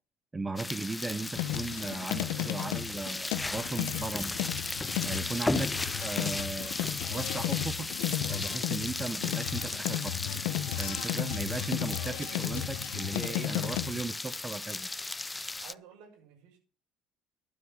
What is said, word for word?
المهارات الجديدة إن أنت تكون عندك قدرة على التواصل محترم، يعني يكون عندك آآ توسّع أفقك بحيث إن أنت ما تبقاش أنت في آخر خط، فاهم الفكرة؟ ما يبقاش أنت مكتفي بشغلانتك اللي هي إيه، أنا باروح كل يوم الصبح وهكذا. عايز أقول لك إن في ش